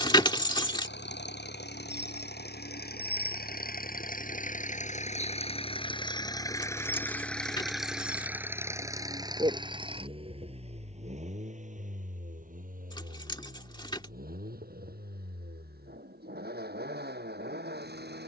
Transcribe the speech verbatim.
Good.